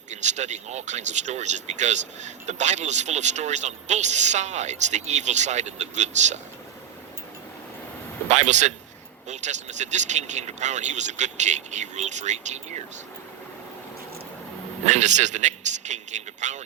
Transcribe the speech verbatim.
and studying all kinds of stories is because the Bible is full of stories on both sides, the evil side and the good side. The Bible said, Old Testament said, this king came to power and he was a good king. He ruled for eighteen years. And then it says the next king came to power